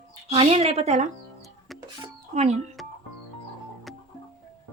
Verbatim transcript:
onion లేకపోతే ఎలా onion